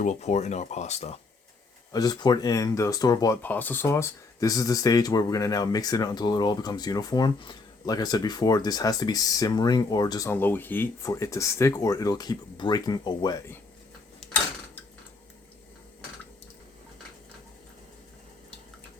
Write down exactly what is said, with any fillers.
We'll pour in our pasta. I just poured in the store-bought pasta sauce. This is the stage where we're going to now mix it until it all becomes uniform. Like I said before, this has to be simmering or just on low heat for it to stick, or it'll keep breaking away.